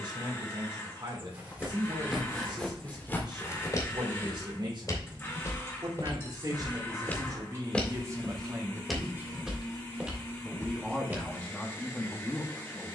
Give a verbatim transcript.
Strong potential pilot, see where he exists can show what it is that makes him. What manifestation of his essential being gives him a claim to be. But we are now not even a real